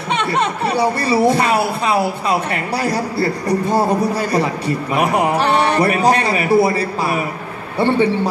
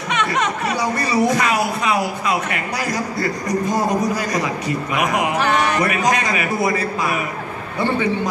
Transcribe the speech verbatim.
คือเราไม่รู้เข่าเข่าเข่าแข็งไม่ครับคุณพ่อเขาเพิ่งให้ประหลัดขิกมาไว้ป้องกันตัวในป่าแล้วมันเป็น